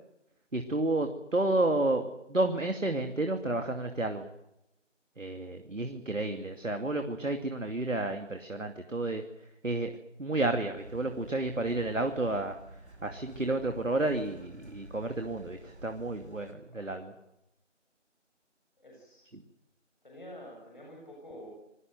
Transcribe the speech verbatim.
y estuvo todo dos meses enteros trabajando en este álbum. Eh, y es increíble, o sea, vos lo escuchás y tiene una vibra impresionante, todo es, es muy arriba, ¿viste? Vos lo escuchás y es para ir en el auto a, a cien kilómetros por hora y, y comerte el mundo, ¿viste? Está muy bueno el álbum. Es, Sí. tenía, tenía muy poco.